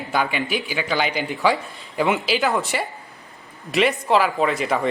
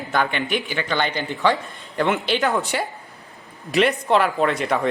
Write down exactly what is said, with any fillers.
Dark antique, এটা একটা light antique হয়। এবং এটা হচ্ছে গ্লেস করার পরে যেটা হয়ে